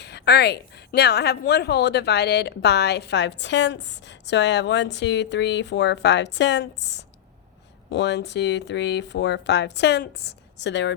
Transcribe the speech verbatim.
All right, now I have one whole divided by five tenths. So I have one, two, three, four, five tenths. One, two, three, four, five tenths. So there would